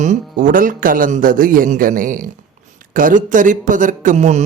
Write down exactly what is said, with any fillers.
உடல் கலந்தது எங்கனே. கருத்தரிப்பதற்கு முன்